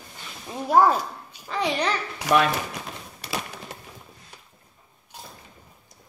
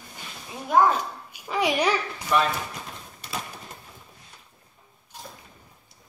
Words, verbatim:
I'm going. I didn't. Bye.